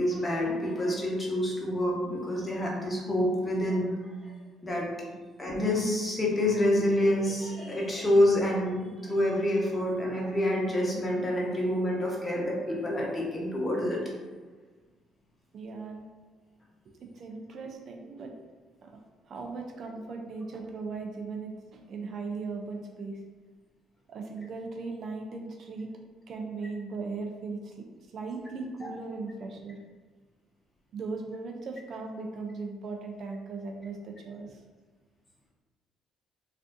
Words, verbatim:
is bad, people still choose to work because they have this hope within that. And this city's resilience, it shows, and through every effort and every adjustment and every moment of care that people are taking towards it. Yeah, it's interesting, but uh, how much comfort nature provides even in, in highly urban space. A single tree lined in street can make the air feel sl- slightly cooler and fresher. Those moments of calm becomes important anchors amidst the chores.